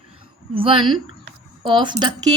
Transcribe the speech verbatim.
one of the king